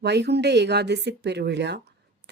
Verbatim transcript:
வைகுண்ட ஏகாதசி பெருவிழா